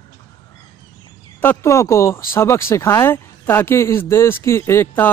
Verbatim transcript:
तत्वों को सबक सिखाएं ताकि इस देश की एकता